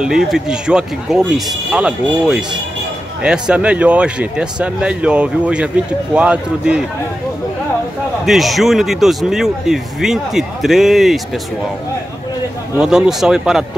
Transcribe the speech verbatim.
Livre de Joaquim Gomes, Alagoas. Essa é a melhor, gente. Essa é a melhor, viu? Hoje é vinte e quatro de, de junho de dois mil e vinte e três, pessoal. Mandando um salve para todos.